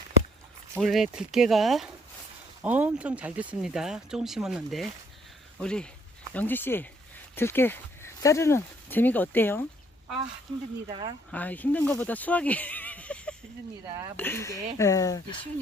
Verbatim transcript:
올해 들깨가 엄청 잘 됐습니다. 조금 심었는데. 우리 영지씨, 들깨 자르는 재미가 어때요? 아, 힘듭니다. 아, 힘든 것보다 수확이 힘듭니다. 모든 게 네. 쉬운